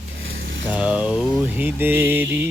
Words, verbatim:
তাওহীদেরই